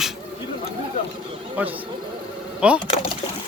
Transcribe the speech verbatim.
맛있어. 어?